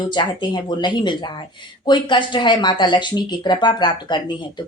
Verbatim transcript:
जो चाहते हैं वो नहीं मिल रहा है, कोई कष्ट है, माता लक्ष्मी की कृपा प्राप्त करनी है तो